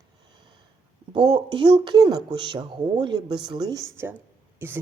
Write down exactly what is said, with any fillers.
Бо гілки на кущах голі, без листя,